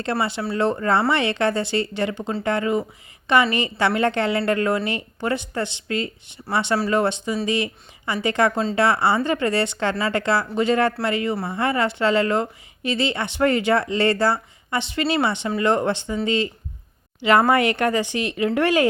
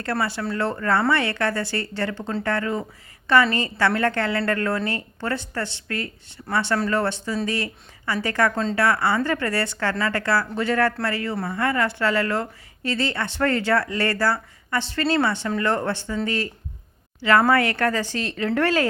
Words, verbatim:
కార్తీక మాసంలో రామ ఏకాదశి జరుపుకుంటారు. కానీ తమిళ క్యాలెండర్లోని పురస్తష్ఠి మాసంలో వస్తుంది. అంతేకాకుండా ఆంధ్రప్రదేశ్, కర్ణాటక, గుజరాత్ మరియు మహారాష్ట్రాలలో ఇది అశ్వయుజ లేదా అశ్విని మాసంలో వస్తుంది. రామ ఏకాదశి రెండు వేల